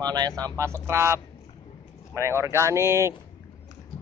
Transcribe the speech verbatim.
mana yang sampah scrap, mana yang organik.